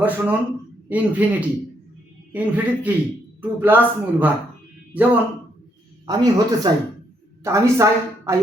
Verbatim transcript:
এবার শুনুন infinitive. Infinitive কি? টু প্লাস মূল ভার্ব। যেমন আমি হতে চাই, তা আমি চাই আই